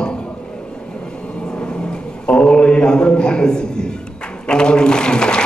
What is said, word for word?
oo la yiraahdo Maxamed Sidiiq.